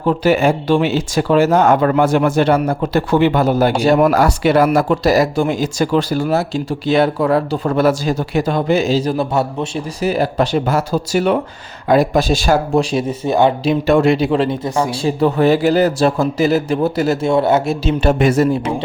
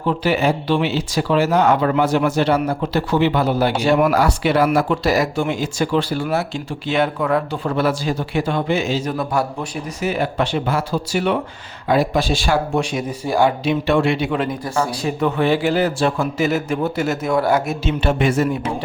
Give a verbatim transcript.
করতে একদমই ইচ্ছে করে না, আবার মাঝে মাঝে রান্না করতে খুবই ভালো লাগে। যেমন আজকে রান্না করতে একদমই ইচ্ছে করছিল না, কিন্তু কি আর করার, দুপুরবেলা যেহেতু খেতে হবে এই জন্য ভাত বসিয়ে দিছি। এক পাশে ভাত হচ্ছিল আর এক পাশে শাক বসিয়ে দিছি, আর ডিমটাও রেডি করে নিতেছি। সিদ্ধ হয়ে গেলে যখন তেলে দেব, তেলে দেওয়ার আগে ডিমটা ভেজে নিব।